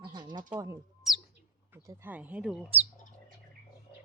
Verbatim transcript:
อาหารน้าป้อนอีกเดี๋ยวจะถ่ายให้ดู